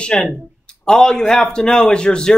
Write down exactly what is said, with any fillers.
All you have to know is your zero